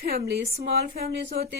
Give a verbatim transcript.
family, small families होते